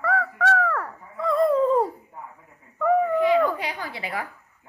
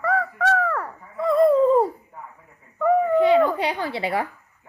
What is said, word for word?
แค่ลูกแค่ของจะได้ก็